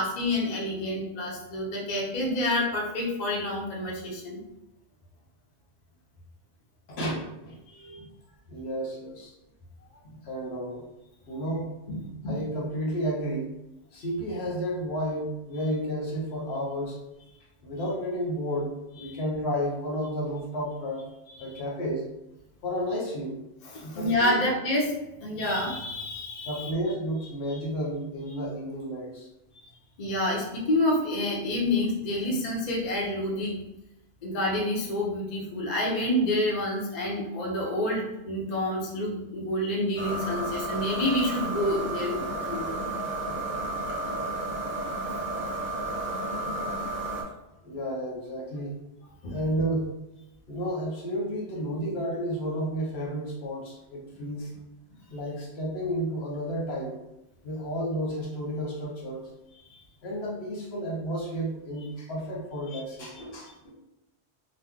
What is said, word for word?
classy and elegant. Plus, the, the cafes they are perfect for a long conversation. Yes, yes. And uh, you know, I completely agree. C P has that vibe where you can sit for hours without getting bored. We can try one of the rooftop ca- uh, cafes for a nice view. The Yeah, place, that is. Yeah. the place looks magical in the evening lights. Yeah, speaking of uh, evenings, Delhi sunset at Lodi garden is so beautiful. I went there once and all the old tombs look golden during sunset. So maybe we should go there tomorrow. Yeah, exactly. And uh, you know, absolutely, the Lodi Garden is one of my favorite spots. It feels like stepping into another time with all those historical structures and the peaceful atmosphere in perfect for relaxing.